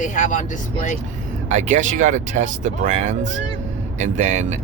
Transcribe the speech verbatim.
they have on display. I guess you got to test the brands and then